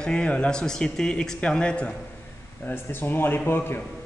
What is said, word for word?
créé la société Expertnet, c'était son nom à l'époque,